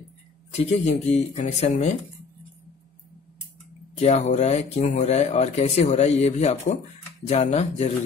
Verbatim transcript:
ठीक है, क्योंकि कनेक्शन में क्या हो रहा है, क्यों हो रहा है और कैसे हो रहा है ये भी आपको जानना जरूरी